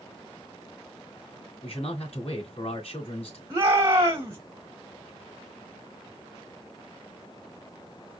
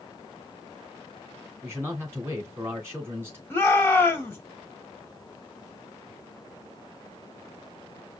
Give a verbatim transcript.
We shall not have to wait for our children's... No!